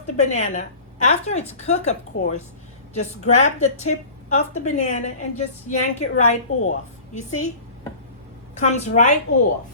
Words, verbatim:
the banana. After it's cooked, of course, just grab the tip of the banana and just yank it right off. You see? Comes right off.